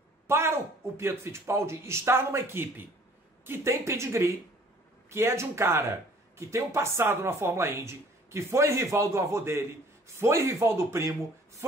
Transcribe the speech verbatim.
Para o Pietro Fittipaldi estar numa equipe que tem pedigree, que é de um cara que tem um passado na Fórmula Indy, que foi rival do avô dele, foi rival do primo, foi